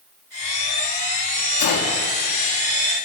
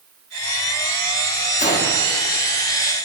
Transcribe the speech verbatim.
(no speech)